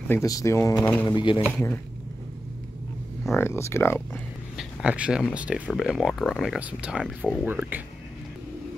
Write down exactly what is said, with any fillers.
I think this is the only one I'm gonna be getting here. All right, let's get out. Actually, I'm gonna stay for a bit and walk around. I got some time before work.